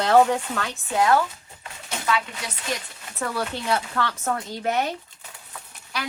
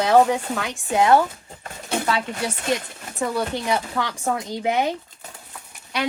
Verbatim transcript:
well this might sell if I could just get to looking up comps on eBay. And